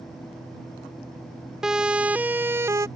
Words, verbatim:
(no speech)